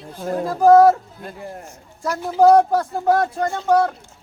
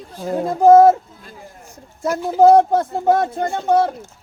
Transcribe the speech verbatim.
দুই নম্বর, চার নম্বর, পাঁচ নম্বর, ছয় নম্বর।